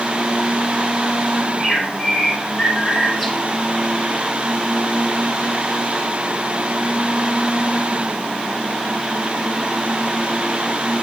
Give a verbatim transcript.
(no speech)